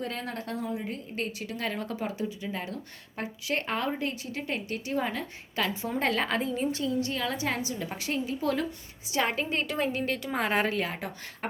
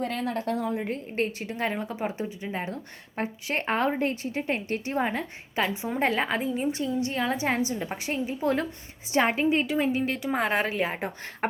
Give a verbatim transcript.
വരെ നടക്കുന്ന already date ഷീറ്റും കാര്യങ്ങളൊക്കെ പുറത്ത് വിട്ടിട്ടുണ്ടായിരുന്നു. പക്ഷേ ആ ഒരു ഡേറ്റ് ഷീറ്റ് ടെൻറ്റേറ്റീവ് ആണ്, കൺഫേംഡ് അല്ല. അത് ഇനിയും ചേഞ്ച് ചെയ്യാനുള്ള ചാൻസ് ഉണ്ട്. പക്ഷേ എങ്കിൽ പോലും സ്റ്റാർട്ടിംഗ് ഡേറ്റും എൻഡിങ് ഡേറ്റും മാറാറില്ല കേട്ടോ.